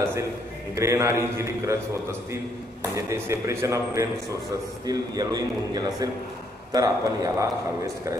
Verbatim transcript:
असेल, ग्रेन आणि जिली क्रच होत असतील, म्हणजे ते सेपरेशन ऑफ ग्रेन सोर्स असतील, येलोइंग होऊन गेलं असेल, तर आपण याला हार्वेस्ट करायचं.